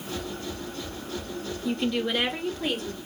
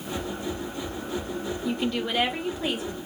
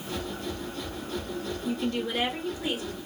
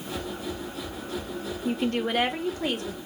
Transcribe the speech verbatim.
You can do whatever you please with